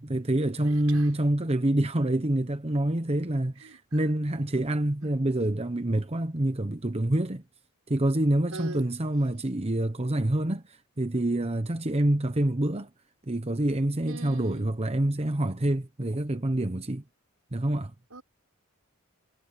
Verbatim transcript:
Thấy thấy ở trong trong các cái video đấy thì người ta cũng nói như thế là nên hạn chế ăn, nên là bây giờ đang bị mệt quá, như kiểu bị tụt đường huyết ấy. Thì có gì nếu mà trong tuần sau mà chị ờ, có rảnh hơn á, thì thì ờ, chắc chị em cà phê một bữa, thì có gì em sẽ trao đổi hoặc là em sẽ hỏi thêm về các cái quan điểm của chị, được không ạ? Ừ.